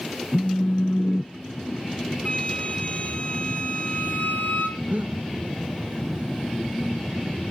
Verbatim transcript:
(no speech)